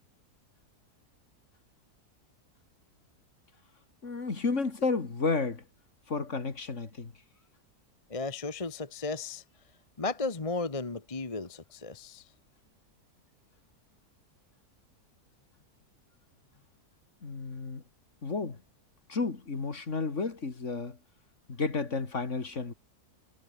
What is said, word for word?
Mm, humans are wired for connection, I think. Yeah, social success matters more than material success. Mm, wow, true. Emotional wealth is uh, greater than financial.